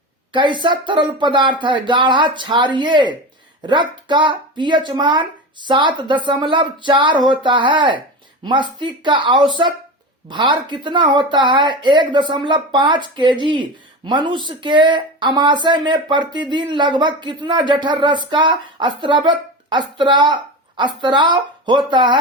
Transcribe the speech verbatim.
कैसा तरल पदार्थ है? गाढ़ा क्षारीय। रक्त का पीएच मान सात दशमलव चार होता है। मस्तिष्क का औसत भार कितना होता है? एक दशमलव पांच केजी। मनुष्य के आमाशय में प्रतिदिन लगभग कितना जठर रस का स्त्राव स्त्राव होता है?